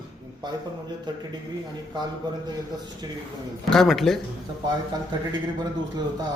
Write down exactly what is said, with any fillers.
पाय पण म्हणजे थर्टी डिग्री आणि कालपर्यंत गेलं तर सिक्स्टी डिग्री पर्यंत. काय म्हटले? पाय काल थर्टी डिग्री पर्यंत उचलत होता.